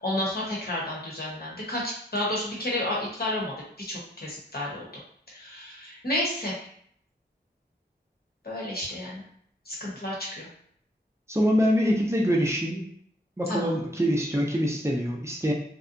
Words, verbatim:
Ondan sonra tekrardan düzenlendi. Kaç daha doğrusu bir kere a iptal olmadı. Birçok kez iptal oldu. Neyse. Böyle işte yani. Sıkıntılar çıkıyor. O zaman ben bir ekiple görüşeyim. Bakalım Tamam. kim istiyor, kim istemiyor. İsteyen